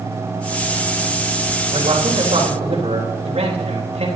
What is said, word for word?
When watching the sauce deliverer, he ran to do ten